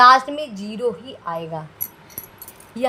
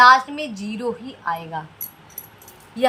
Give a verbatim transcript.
Last में zero ही आएगा।